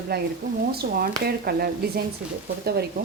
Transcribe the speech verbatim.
இருக்குது. Most wanted colour designs இது பொறுத்த வரைக்கும்.